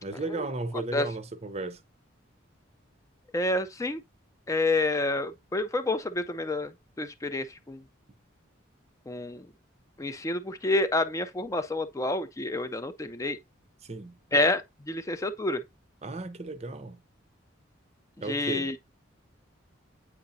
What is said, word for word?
Mas legal, não, foi legal a Acontece. nossa conversa. É, sim. É, foi, foi bom saber também das suas experiências com, com o ensino, porque a minha formação atual, que eu ainda não terminei, Sim. é de licenciatura. Ah, que legal. É o quê? De